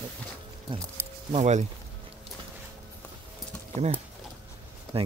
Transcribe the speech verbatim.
Come on, Wiley. Come here.